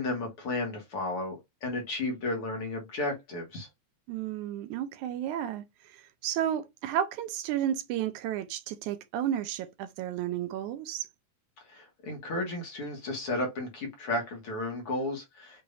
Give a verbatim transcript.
them a plan to follow and achieve their learning objectives. Mm, okay, yeah. So, how can students be encouraged to take ownership of their learning goals? Encouraging students to set up and keep track of their own goals